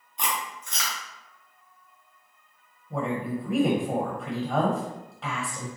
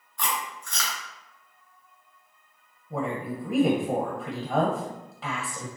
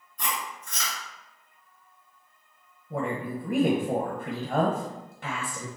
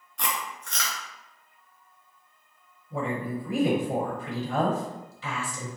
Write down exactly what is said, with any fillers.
"What are you grieving for, pretty dove?" asked